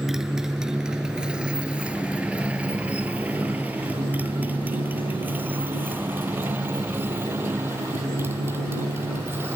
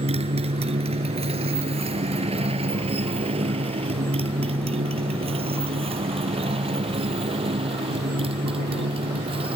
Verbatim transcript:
(no speech)